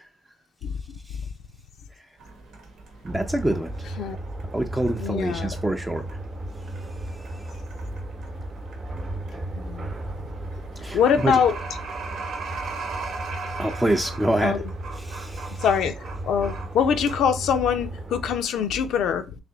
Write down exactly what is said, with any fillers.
That's a good one. I would call installations Yeah. for sure. What But about oh, please go ahead. um sorry, uh what would you call someone who comes from Jupiter?